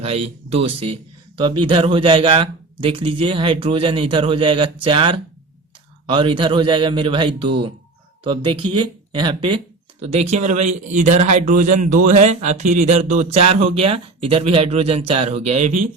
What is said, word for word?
भाई दो से, तो अब इधर हो जाएगा, देख लीजिए हाइड्रोजन इधर हो जाएगा चार और इधर हो जाएगा मेरे भाई दो। तो अब देखिए यहाँ पे, तो देखिए मेरे भाई इधर हाइड्रोजन दो है और फिर इधर दो चार हो गया, इधर भी हाइड्रोजन चार हो गया, ये भी